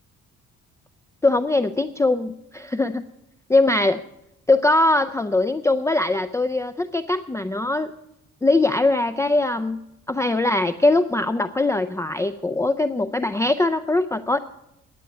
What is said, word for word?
Tôi không nghe được tiếng Trung. Nhưng mà tôi có thần tượng tiếng Trung, với lại là tôi ờ, thích cái cách mà nó lý giải ra cái um, ông phải hiểu là cái lúc mà ông đọc cái lời thoại của cái một cái bài hát đó, nó có rất là có